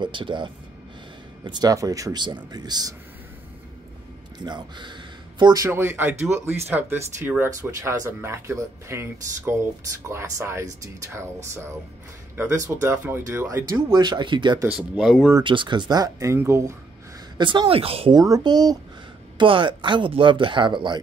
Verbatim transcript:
put to death. It's definitely a true centerpiece. You know, fortunately, I do at least have this T-Rex, which has immaculate paint, sculpt, glass eyes detail. So, you know, this will definitely do. I do wish I could get this lower just because that angle, it's not like horrible, but I would love to have it like